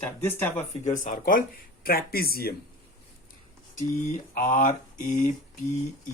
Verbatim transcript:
this type of figures are called trapezium. T R A P E